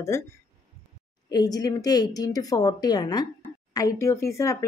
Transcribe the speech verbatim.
Age limit eighteen to forty ആണ്. I T officer apply